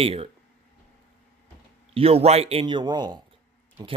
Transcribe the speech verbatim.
You're right and you're wrong.